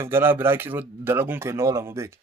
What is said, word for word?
garaabiraakii dalaguun kenna oolamu beeki.